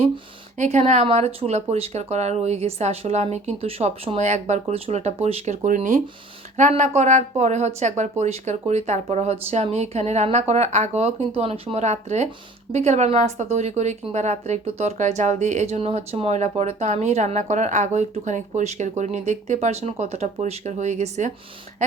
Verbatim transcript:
এখানে আমার চুলা পরিষ্কার করা রয়ে গেছে। আসলে আমি কিন্তু সব সময় একবার করে চুলাটা পরিষ্কার করে নিই, রান্না করার পরে হচ্ছে একবার পরিষ্কার করি। তারপরে হচ্ছে আমি এখানে রান্না করার আগেও কিন্তু অনেক সময় রাত্রে বিকেলবেলা নাস্তা তৈরি করি কিংবা রাত্রে একটু তরকারি জাল দিই, এই জন্য হচ্ছে ময়লা পড়ে। তো আমি রান্না করার আগেও একটুখানি পরিষ্কার করে নিই। দেখতে পারছেন কতটা পরিষ্কার হয়ে গেছে।